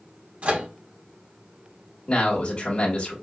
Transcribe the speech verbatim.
Now it was a tremendous